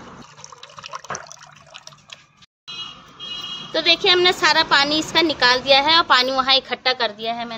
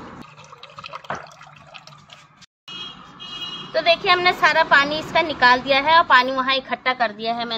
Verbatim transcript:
तो देखिए हमने सारा पानी इसका निकाल दिया है और पानी वहाँ इकट्ठा कर दिया है मैंने।